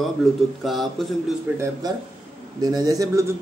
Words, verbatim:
Bluetooth का आपको simply उस पर टैप कर देना। जैसे ब्लूटूथ